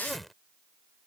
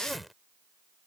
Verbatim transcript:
(no speech)